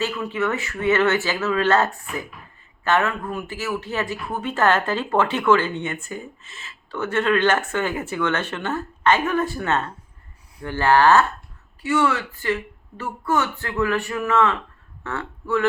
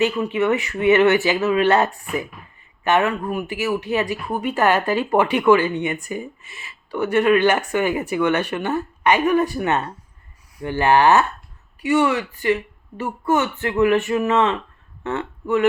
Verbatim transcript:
দেখুন কীভাবে শুয়ে রয়েছে একদম রিল্যাক্সে, কারণ ঘুম থেকে উঠে আজ খুবই তাড়াতাড়ি পটি করে নিয়েছে, তো ওর জন্য রিল্যাক্স হয়ে গেছে গোলা সোনা। আই গোলা সোনা, গোলা কী হচ্ছে, দুঃখ হচ্ছে গোলা সোনা? হ্যাঁ গোলা